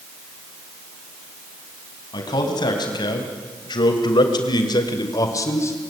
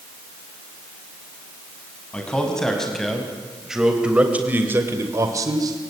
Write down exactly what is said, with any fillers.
I called a taxi cab, drove direct to the executive offices,